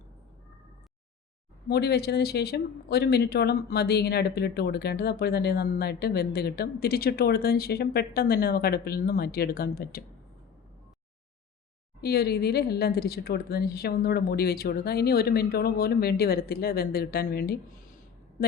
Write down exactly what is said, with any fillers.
മൂടി വെച്ചതിന് ശേഷം ഒരു മിനിറ്റോളം മതി ഇങ്ങനെ അടുപ്പിലിട്ട് കൊടുക്കേണ്ടത്. അപ്പോൾ തന്നെ നന്നായിട്ട് വെന്ത് കിട്ടും. തിരിച്ചിട്ട് കൊടുത്തതിന് ശേഷം പെട്ടെന്ന് തന്നെ നമുക്ക് അടുപ്പിൽ നിന്ന് മാറ്റിയെടുക്കാൻ പറ്റും. ഈ ഒരു രീതിയിൽ എല്ലാം തിരിച്ചിട്ട് കൊടുത്തതിന് ശേഷം ഒന്നുകൂടെ മൂടി വെച്ച് കൊടുക്കുക. ഇനി ഒരു മിനിറ്റോളം പോലും വേണ്ടി വരത്തില്ല വെന്ത് കിട്ടാൻ വേണ്ടി.